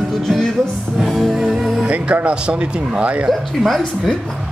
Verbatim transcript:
De você. Reencarnação de Tim Maia. É Tim Maia inscrito.